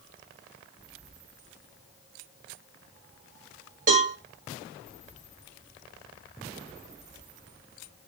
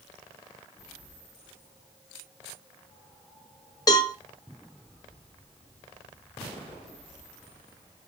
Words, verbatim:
(no speech)